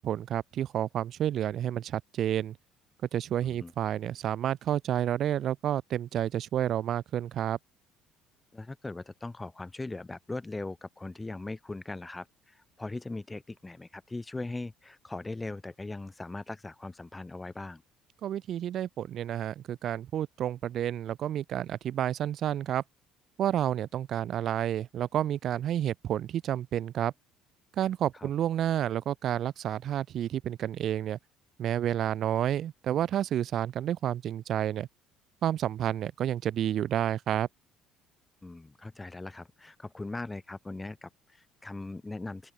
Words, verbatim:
ผลครับที่ขอความช่วยเหลือเนี่ยให้มันชัดเจนก็จะช่วยให้อือฮึอีกฝ่ายเนี่ยสามารถเข้าใจเราได้แล้วก็เต็มใจจะช่วยเรามากขึ้นครับ แล้วถ้าเกิดว่าจะต้องขอความช่วยเหลือแบบรวดเร็วกับคนที่ยังไม่คุ้นกันล่ะครับพอที่จะมีเทคนิคไหนไหมครับที่ช่วยให้ขอได้เร็วแต่ก็ยังสามารถรักษาความสัมพันธ์เอาไว้บ้างก็วิธีที่ได้ผลเนี่ยนะฮะคือการพูดตรงประเด็นแล้วก็มีการอธิบายสั้นๆครับว่าเราเนี่ยต้องการอะไรแล้วก็มีการให้เหตุผลที่จำเป็นครับการขอบคุณล่วครับงหน้าแล้วก็การรักษาท่าทีที่เป็นกันเองเนี่ยแม้เวลาน้อยแต่ว่าถ้าสื่อสารกันด้วยความจริงใจเนี่ยความสัมพันธ์เนี่ยก็ยังจะดีอยู่ได้ครับอืมเข้าใจแล้วล่ะครับขอบคุณมากเลยครับวันนี้กับคำแนะนำที่